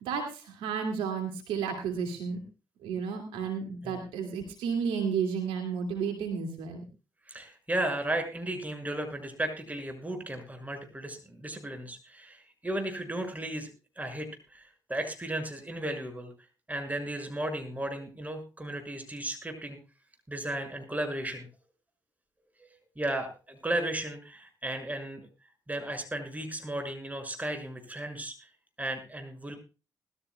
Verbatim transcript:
That's hands-on skill acquisition, you know, and that is extremely engaging and motivating as well. Yeah, right. Indie game development is practically a boot camp for multiple dis- disciplines. Even if you don't release a hit, the experience is invaluable. And then there's modding. Modding, you know, communities teach scripting, design, and collaboration. Yeah, collaboration, and and then I spent weeks modding, you know, Skyrim with friends, and and will.